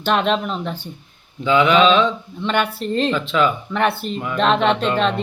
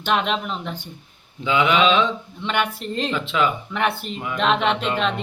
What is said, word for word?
ਦਾਦਾ ਬਣਾਉਂਦਾ ਸੀ ਦਾਦਾ ਮਰਾਸੀ ਅੱਛਾ ਮਰਾਸੀ ਦਾਦਾ ਤੇ ਦਾਦੀ